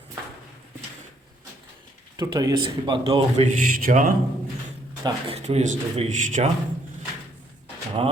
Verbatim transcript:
Tutaj jest chyba do wyjścia. Tak, tu jest do wyjścia. Tak.